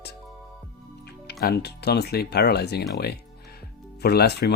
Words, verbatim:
and it's honestly paralyzing in a way. For the last three